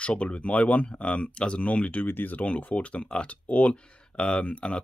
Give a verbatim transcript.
trouble with my one, um, as I normally do with these. I don't look forward to them at all, um, and I